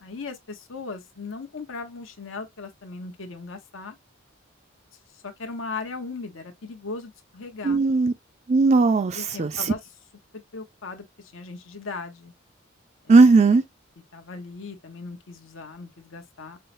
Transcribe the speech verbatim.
Aí as pessoas não compravam o chinelo, porque elas também não queriam gastar, só que era uma área úmida, era perigoso de escorregar. Hum, E assim, eu nossa, estava sim. super preocupada, porque tinha gente de idade, eh, Uhum. que estava ali, também não quis usar, não quis gastar.